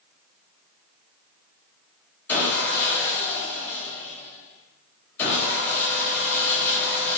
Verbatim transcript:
(no speech)